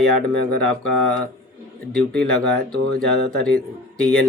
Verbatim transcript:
yard में अगर आपका ड्यूटी लगा है तो ज़्यादातर टी ए